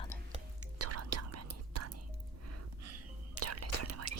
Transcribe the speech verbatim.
하는데 저런 장면이 있다니 음, 절레절레 막